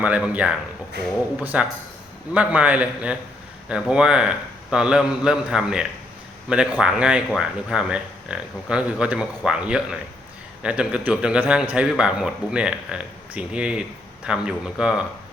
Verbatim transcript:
อะไรบางอย่างโอ้โหอุปสรรคมากมายเลยนะเพราะว่าตอนเริ่มเริ่มทำเนี่ยมันจะขวางง่ายกว่านึกภาพไหมอ่าก็คือเขาจะมาขวางเยอะหน่อยนะจนกระจบจนกระทั่งใช้วิบากหมดปุ๊บเนี่ยสิ่งที่ทำอยู่มันก็